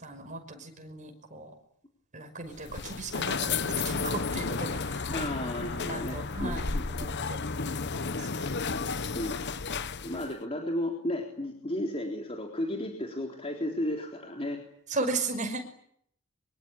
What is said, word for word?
あのもっと自分にこう楽にというか厳しくとっていうまあでも何でもね、人生にその区切りってすごく大切ですからね。そうですね。